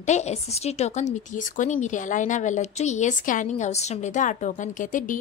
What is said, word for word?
అంటే SSD token మీరు తీసుకొని మీరు ఎలా అయినా వెళ్ళొచ్చు. ఏ స్కానింగ్ అవసరం లేదు ఆ టోకెన్కి అయితే.